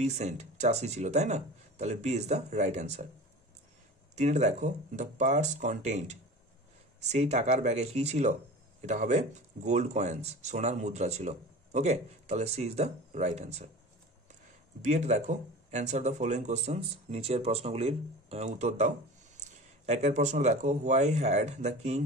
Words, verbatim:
পিসেন্ট চাষি ছিল, তাই না? তাহলে B is the right answer. তিনটা দেখো, দ্য পার্স কন্টেন্ট, সেই টাকার ব্যাগে কি ছিল? এটা হবে গোল্ড কয়েন্স, সোনার মুদ্রা ছিল। ওকে, তাহলে C is the right answer. B এটা দেখো, অ্যান্সার দ্য ফলোইং কোশ্চেন্স, নিচের প্রশ্নগুলির উত্তর দাও। একের প্রশ্ন দেখো, হোয়াই হ্যাড দ্য কিং